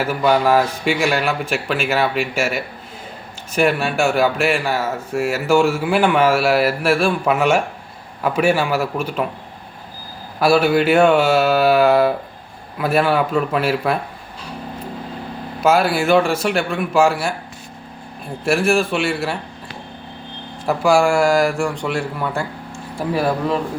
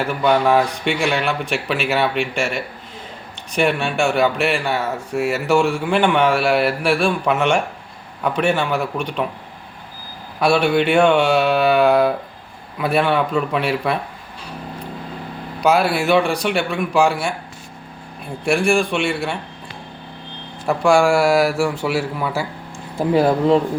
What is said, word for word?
எதுவும் நான் ஸ்பீக்கர் லைன்லாம் போய் செக் பண்ணிக்கிறேன் அப்படின்ட்டாரு. சரிண்ணான்ட்டு அவர் அப்படியே நான் அது எந்த ஒரு இதுக்குமே நம்ம அதில் எந்த இதுவும் பண்ணலை, அப்படியே நம்ம அதை கொடுத்துட்டோம். அதோட வீடியோ மத்தியானம் அப்லோட் பண்ணியிருப்பேன், பாருங்கள். இதோட ரிசல்ட் எப்படி இருக்குன்னு பாருங்கள். எனக்கு தெரிஞ்சதை சொல்லியிருக்கிறேன், தப்பாக எதுவும் சொல்லியிருக்க மாட்டேன். தம்பி அதை அப்லோட்